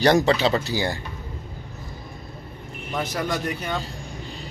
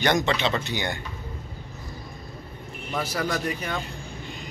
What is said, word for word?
Young पट्ठा पट्ठी है माशाल्लाह। देखें आप